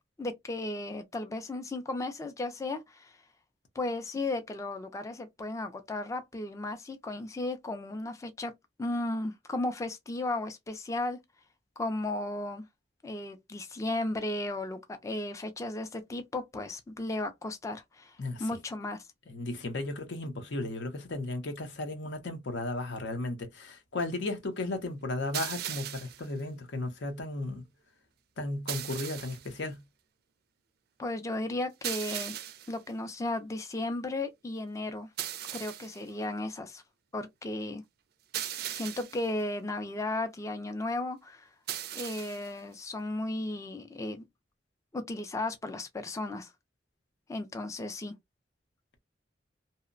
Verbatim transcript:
de que tal vez en cinco meses ya sea, pues sí, de que los lugares se pueden agotar rápido y más si coincide con una fecha mm, como festiva o especial, como eh, diciembre o lugar- eh, fechas de este tipo, pues le va a costar Sí. mucho más. En diciembre yo creo que es imposible. Yo creo que se tendrían que casar en una temporada baja realmente. ¿Cuál dirías tú que es la temporada baja como para estos eventos, que no sea tan, tan concurrida, tan especial? Pues yo diría que lo que no sea diciembre y enero, creo que serían esas, porque siento que Navidad y Año Nuevo eh, son muy eh, utilizadas por las personas. Entonces sí,